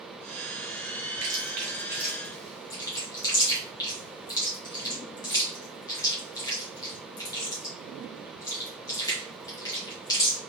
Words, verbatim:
(no speech)